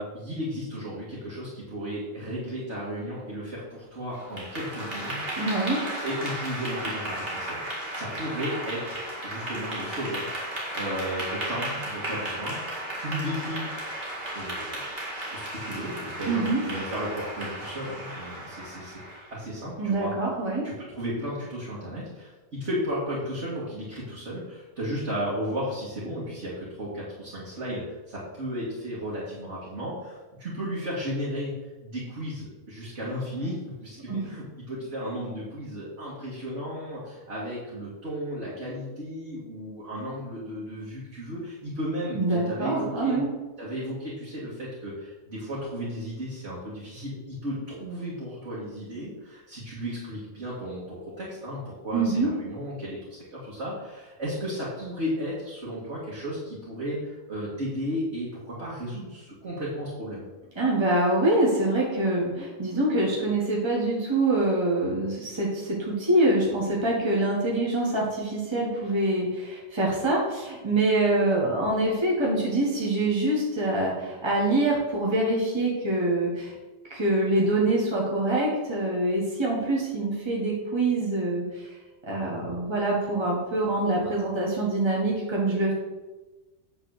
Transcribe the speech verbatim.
Il existe aujourd'hui quelque chose qui pourrait régler ta réunion et le faire pour toi en quelques minutes Ouais. et utiliser l'intelligence artificielle. Ça pourrait être justement de sauver heu, le temps de ton enfant. Tu lui décris, heu, ce que tu veux, c'est-à-dire Mmh mh. tu vas faire le PowerPoint tout seul, heu, c'est c'est c'est assez simple, tu vois? D'accord, ouais. Tu peux trouver plein de tutos sur internet. Il te fait le PowerPoint tout seul, donc il écrit tout seul. Tu as juste à revoir si c'est bon et puis s'il y a que trois ou quatre ou cinq slides, ça peut être fait relativement rapidement. Tu peux lui faire générer des quiz jusqu'à l'infini, Mmh. puisqu'il peut te faire un nombre de quiz impressionnant avec le ton, la qualité ou un angle de de vue que tu veux. Il peut même tu sais, tu avais D'accord, ah évoqué ouais. tu avais évoqué, tu sais, le fait que des fois trouver des idées, c'est un peu difficile. Il peut trouver pour toi les idées, si tu lui expliques bien ton ton contexte, hein, pourquoi Mmh c'est la mh. réunion, quel est ton secteur, tout ça. Est-ce que ça pourrait être, selon toi, quelque chose qui pourrait, heu, t'aider et pourquoi pas résoudre ce complètement ce problème? Ah bah, ouais, c'est vrai que disons que je connaissais pas du tout, heu, c cet cet outil, heu, je pensais pas que l'intelligence artificielle pouvait faire ça. Mais, heu, en effet, comme tu dis, si j'ai juste à à lire pour vérifier que que les données soient correctes, heu et si en plus il me fait des quiz, heu heu, voilà, pour un peu rendre la présentation dynamique comme je le